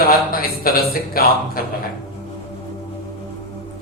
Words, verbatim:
आत्मा इस तरह से काम कर रहा है।